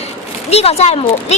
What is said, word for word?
呢個真係冇，呢